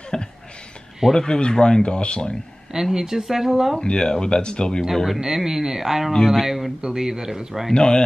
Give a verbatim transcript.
What if it was Ryan Gosling? And he just said hello? Yeah, would that still be weird? I wouldn't, I mean, I don't know You'd that be... I would believe that it was Ryan No, Gosling.